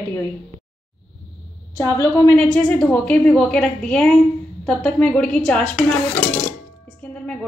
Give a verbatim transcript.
हुई। चावलों को मैंने अच्छे से धो के भिगो के रख दिया है। तब तक मैं गुड़ की चाश बना लेती हूँ। इसके अंदर मैं गुड़